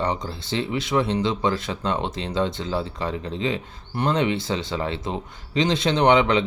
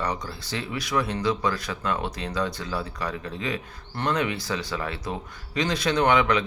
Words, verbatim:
ಆಗ್ರಹಿಸಿ ವಿಶ್ವ ಹಿಂದೂ ಪರಿಷತ್ನ ವತಿಯಿಂದ ಜಿಲ್ಲಾಧಿಕಾರಿಗಳಿಗೆ ಮನವಿ ಸಲ್ಲಿಸಲಾಯಿತು. ಇನ್ನು ಶನಿವಾರ ಬೆಳಗ್ಗೆ